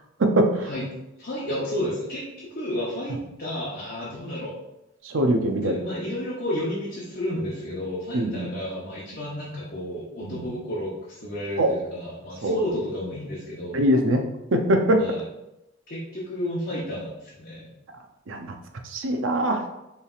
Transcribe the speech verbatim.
ファイ、ファイ、いや、そうですね。結局はファイター、ああ、どうだろ昇竜拳みう。で、たいな。まあ、いろいろこう寄り道するんですけど、ファイターうん。が、まあ一番なんかこう、男心をくすぐられるというそか、まう。あ、ソードそう。とかもいいんですけど、いいですね。はい。結局、ファイターなんですよね。いや、懐かしいな。